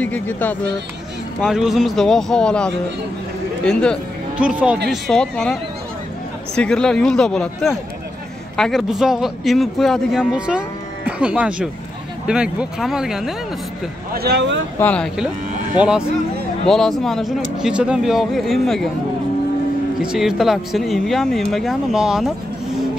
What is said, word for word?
ketadi. Mana shu o'zimizda voha oladi. Endi to'rt soat, besh soat mana sigirlar yo'lda bo'ladi-da. Agar buzog'i emib qo'yadigan bo'lsa, mana shu. Demak, bu qamalganda endi sutni. Ajoyib. Mana akalar, bolasi, bolasi mana shuni kechadan buyog'iga emmagan bu. Kecha ertalabkisini emganmi, emmaganmi noaniq.